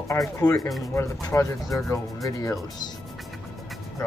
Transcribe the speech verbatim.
I quit in one of the Project Zergo videos.